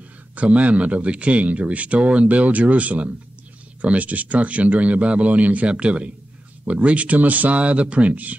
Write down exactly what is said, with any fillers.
commandment of the king to restore and build Jerusalem from its destruction during the Babylonian captivity would reach to Messiah the Prince,